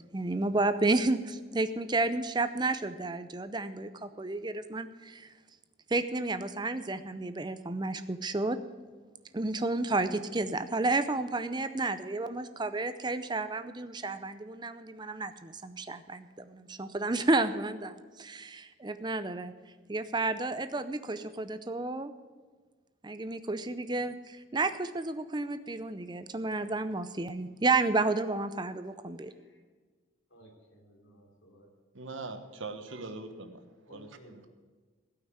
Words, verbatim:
یعنی ما باید به فکر میکردیم شب نشد در جا دنگای کاپویی گرفت. من فکر نمی‌کنم واسه همین ذهنم دیگه به عرفان مشکوک شد اون چون تارگتی که زد. حالا عرفان اون پایینی اب نداره، یه بار ما کاورت کردیم شهروند بودیم رو شهروندیمون نموندیم، منم نتونستم شهروند بمونم چون خودم شهروندم. اب نداره دیگه. فردا ادوارد میکشی خودتو، اگه میکشی دیگه نکش، بذار بکنیمت بیرون دیگه چون به نظرم مافیایی. یا امیر بهادر با من فردا بکن بیرون. نه چالشو داده بود به من.